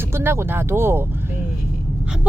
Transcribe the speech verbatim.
끝나고 나도 네. 한 번